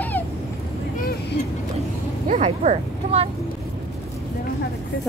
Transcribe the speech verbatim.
You're hyper. Come on. They don't have a Christmas.